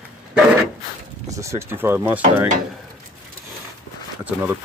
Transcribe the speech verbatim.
It's a sixty-five Mustang. That's another